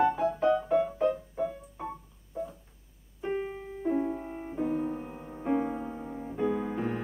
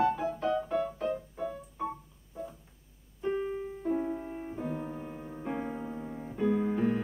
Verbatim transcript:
(no speech)